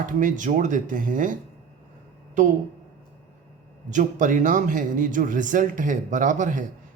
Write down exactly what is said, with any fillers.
आठ में जोड़ देते हैं तो जो परिणाम है यानी जो रिजल्ट है बराबर है